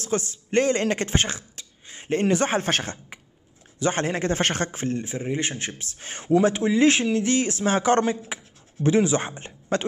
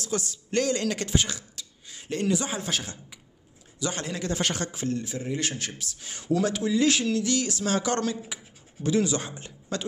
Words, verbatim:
قص. ليه؟ لانك اتفشخت، لان زحل فشخك. زحل هنا كده فشخك في ال في الريليشن شيبس. وما تقوليش ان دي اسمها كارميك بدون زحل، ما